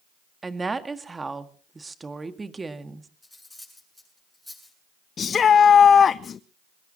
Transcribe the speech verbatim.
And that is how the story begins. Shit!